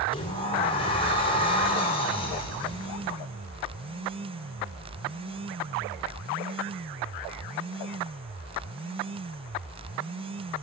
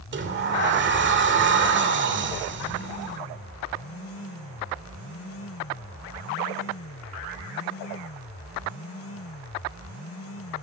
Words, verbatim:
(no speech)